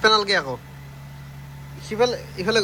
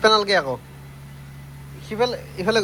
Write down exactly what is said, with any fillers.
পেনালকে আকৌ সিফালে ইফালে